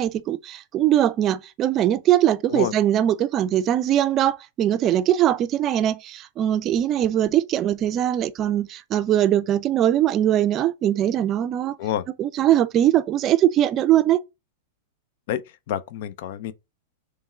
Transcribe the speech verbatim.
thì cũng cũng được nhỉ? Đâu phải nhất thiết là cứ Đúng phải rồi. dành ra một cái khoảng thời gian riêng đâu. Mình có thể là kết hợp như thế này này. Ờ, cái ý này vừa tiết kiệm được thời gian lại còn, ờ, vừa được, ờ, kết nối với mọi người nữa. Mình thấy là nó nó Đúng rồi. nó cũng khá là hợp lý và cũng dễ thực hiện nữa luôn đấy. Đấy, và cùng mình có mình